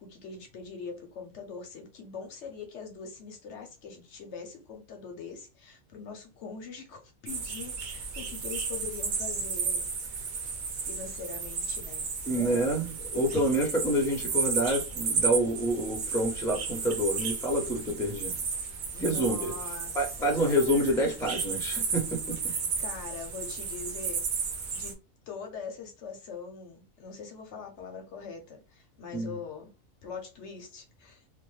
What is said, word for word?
o que, que a gente pediria para o computador. Que bom seria que as duas se misturassem, que a gente tivesse um computador desse para o nosso cônjuge pedir o que, que eles poderiam fazer financeiramente, né? né? Ou pelo menos para quando a gente acordar, dar o, o, o prompt lá para o computador. Me fala tudo que eu perdi. Resume. Nossa. Faz um resumo de dez páginas. Cara, vou te dizer, de toda essa situação, não sei se eu vou falar a palavra correta, mas hum. o plot twist,